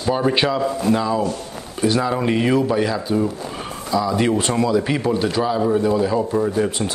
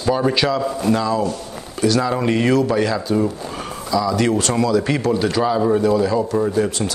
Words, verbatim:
Barbershop now is not only you, but you have to uh, deal with some other people, the driver, the other helper, the, some